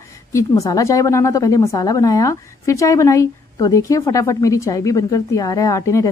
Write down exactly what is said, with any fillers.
कि मसाला चाय बनाना, तो पहले मसाला बनाया फिर चाय बनाई। तो देखिए फटाफट मेरी चाय भी बनकर तैयार है। आटे ने